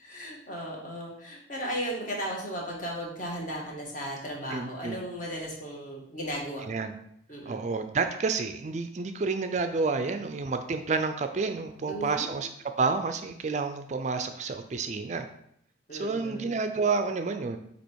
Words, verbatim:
Oo. Pero ayun pagkatapos mo ba pagka maghahanda ka na sa trabaho, Mm. anong madalas mong ginagawa mo? Ayan, Mm. oo. Dati kasi hindi hindi ko rin nagagawa 'yan 'no, yung magtimpla ng kape nung pumapasok ako Hmm. sa trabaho kasi kailangan kong pumasok sa opisina. So ang Mm. ginagawa ko naman 'yun